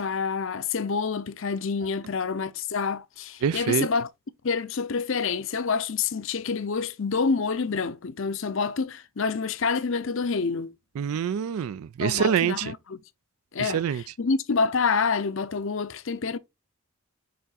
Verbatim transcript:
a cebola picadinha pra aromatizar. E aí você Perfeito. bota o tempero de sua preferência. Eu gosto de sentir aquele gosto do molho branco, então eu só boto noz moscada e pimenta do reino. Hum, Eu boto na excelente, é. excelente. Tem gente que bota alho, bota algum outro tempero.